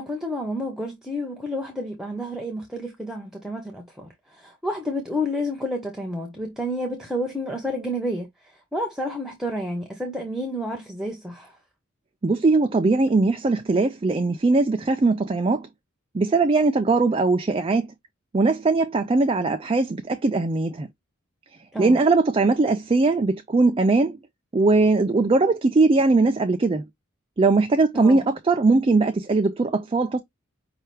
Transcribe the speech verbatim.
كنت مع ماما وجارتي وكل واحدة بيبقى عندها رأي مختلف كده عن تطعيمات الأطفال. واحدة بتقول لازم كل التطعيمات والتانية بتخوفني من الآثار الجانبية. وأنا بصراحة محتارة يعني أصدق مين وأعرف ازاي الصح. بُصّي، هو طبيعي إن يحصل اختلاف، لإن في ناس بتخاف من التطعيمات بسبب يعني تجارب أو شائعات، وناس تانية بتعتمد على أبحاث بتأكد أهميتها، لإن اه. أغلب التطعيمات الأساسية بتكون أمان و واتجربت كتير يعني من ناس قبل كده. لو محتاجة تطمني اه. أكتر ممكن بقى تسألي دكتور أطفال